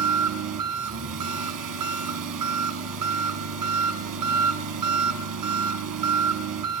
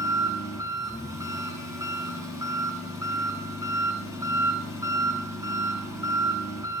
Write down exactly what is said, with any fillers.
(no speech)